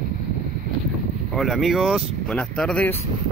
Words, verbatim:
Hola amigos, buenas tardes.